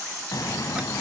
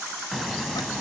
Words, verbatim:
(no speech)